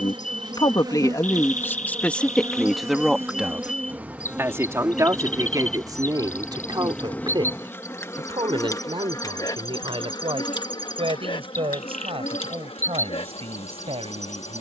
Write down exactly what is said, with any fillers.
probably alludes specifically to the rock dove, as it undoubtedly gave its name to Calvert Cliff, a prominent landmark in the Isle of Wight, where these birds have at all times been sparingly used.